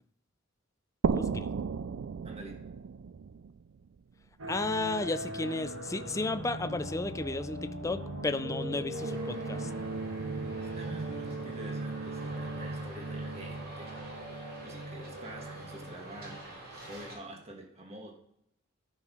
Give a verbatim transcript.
Busquen. Ándale. Ah, ya sé quién es. Sí, sí me han pa- aparecido de que videos en TikTok, pero no, no he visto su podcast.